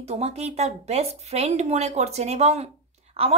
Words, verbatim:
তোমাকেই তার best friend মনে করছেন এবং আমার